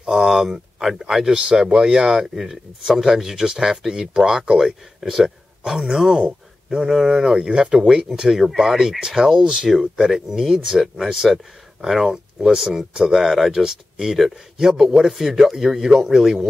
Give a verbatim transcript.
um, I, I just said, well, yeah, you, sometimes you just have to eat broccoli. And he said, oh, no, no, no, no, no. You have to wait until your body tells you that it needs it. And I said, I don't listen to that. I just eat it. Yeah, but what if you don't, you, you don't really want